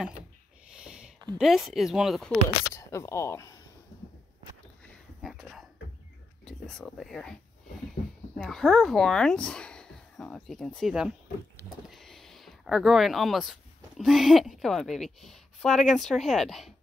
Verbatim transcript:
This is one of the coolest of all. I have to do this a little bit here. Now her horns, I don't know if you can see them, are growing almost, come on baby, flat against her head.